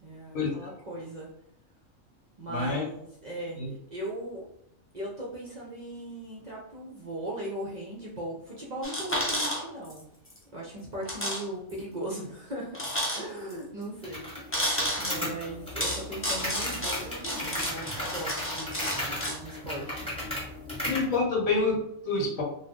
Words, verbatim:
É Pois aquela coisa. vai. Mas é, eu eu tô pensando em entrar pro vôlei ou handball. Futebol eu não tô gostando muito, não. Eu acho um esporte meio perigoso. Não sei. Mas eu tô pensando no vôlei. Eu gosto de, de esporte. Não importa bem o, o esporte.